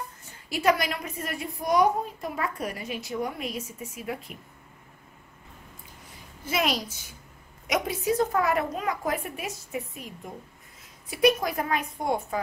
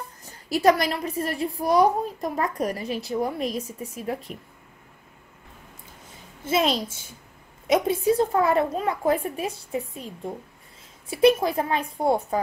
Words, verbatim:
E também não precisa de forro, então bacana, gente. Eu amei esse tecido aqui. Gente, eu preciso falar alguma coisa desse tecido? Se tem coisa mais fofa,